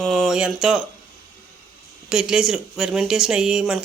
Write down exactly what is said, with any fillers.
ఎంతో fertiliser fermentation అయ్యి మనకు